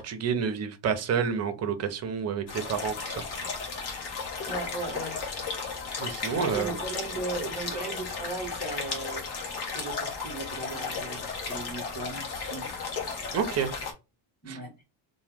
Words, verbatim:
Portugais ne vivent pas seuls, mais en colocation ou avec les parents, tout ça. Ouais, ouais, ouais. Et sinon, J'ai euh, un collègue de, j'ai un collègue de travail qui a, qui est parti, là, qui a- qui a- qui a- qui a- ok. Ouais.